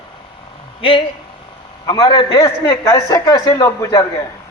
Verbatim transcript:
कि हमारे देश में कैसे कैसे लोग गुजर गए।